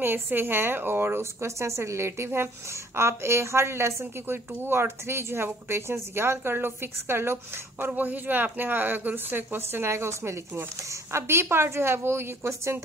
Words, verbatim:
में से हैं और उस क्वेश्चन से रिलेटिव हैं। आप ए, हर लेसन की कोई टू और थ्री जो है वो कोटेशंस याद कर लो, फिक्स कर लो और वही जो है आपने अगर उससे क्वेश्चन आएगा उसमें लिखनी है। अब बी पार्ट जो है वो ये क्वेश्चन